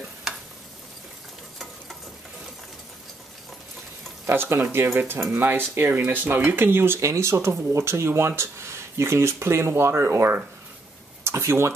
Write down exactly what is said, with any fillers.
That's going to give it a nice airiness. Now you can use any sort of water you want. You can use plain water, or if you want